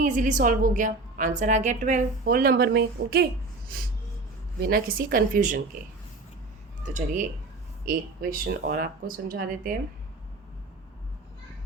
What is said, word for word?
Easily solve हो गया, answer आ गया ट्वेल्व होल नंबर में, ओके, बिना किसी कन्फ्यूजन के। तो चलिए एक क्वेश्चन और आपको समझा देते हैं।